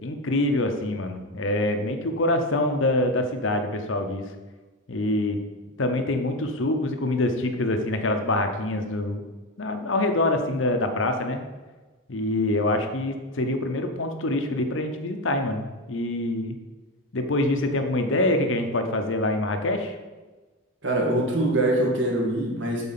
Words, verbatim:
incrível, assim, mano. É meio que o coração da, da cidade, o pessoal diz. E também tem muitos sucos e comidas típicas, assim, naquelas barraquinhas do, na- ao redor, assim, da, da praça, né? E eu acho que seria o primeiro ponto turístico ali pra gente visitar, hein, mano. E depois disso, você tem alguma ideia do que que a gente pode fazer lá em Marrakech? Cara, outro lugar que eu quero ir, mas